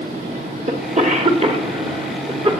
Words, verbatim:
(no speech)